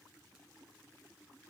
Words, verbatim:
(no speech)